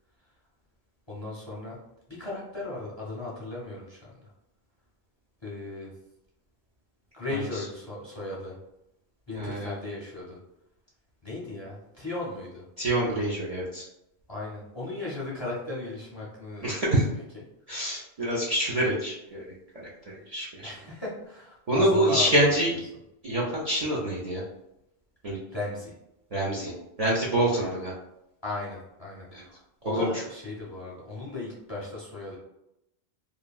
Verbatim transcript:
Ondan sonra bir karakter var, adını hatırlamıyorum şu anda. Ee, Greyjoy so soyadı. Winterfell'de yaşıyordu. Neydi ya? Theon muydu? Theon Greyjoy, evet. Aynen. Onun yaşadığı karakter gelişimi hakkında ne peki? Biraz küçülerek karakter gelişimi. Onu bu işkenceyi yapan kişinin adı neydi ya? Ramsay. Ramsay. Ramsay Bolton'du ya. Aynen, aynen. Evet. O, o da çok şeydi bu arada. Onun da ilk başta soyadı